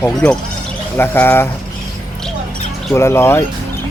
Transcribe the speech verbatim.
ผงหยกราคาตัวละร้อย